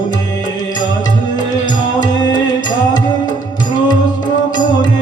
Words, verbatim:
আছে অনেক আগে প্রশ্ন করে